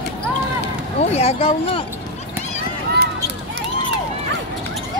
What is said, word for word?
Uy, agaw nga.